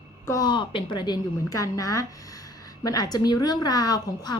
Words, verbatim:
ก็เป็นประเด็นอยู่เหมือนกันนะมันอาจจะมีเรื่องราวของความ